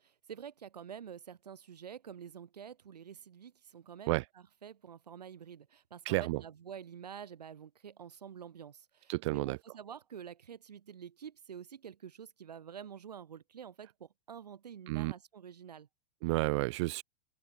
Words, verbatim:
C'est vrai qu'il y a quand même, heu, certains sujets comme les enquêtes ou les récits de vie qui sont quand même Ouais, parfaits pour un format hybride. Parce qu'en fait, clairement, la voix et l'image et bah, elles vont créer ensemble l'ambiance. Faut totalement faut d'accord. savoir que la créativité de l'équipe, c'est aussi quelque chose qui va vraiment jouer un rôle clé en fait pour inventer une Mmh. narration originale. Ouais, ouais, je